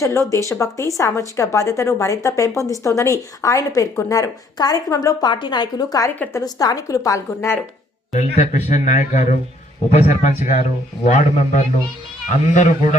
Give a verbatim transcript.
రాష్ట్రంలో దేశభక్తి సామాజిక బాధ్యతను మరింత పెంపొందిస్తోందని ఆయన పేర్కొన్నారు. కార్యక్రమంలో పార్టీ నాయకులు కార్యకర్తలు స్థానికులు పాల్గొన్నారు. లలిత కృష్ణ నాయక్ గారు, ఉప సర్పంచ్ గారు, వార్డు మెంబర్లు అందరూ కూడా